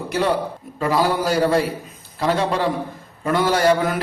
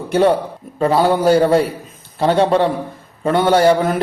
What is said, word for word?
kilo నాలుగు వందల ఇరవై, కనకాంబరం రెండు వందల యాభై నుండి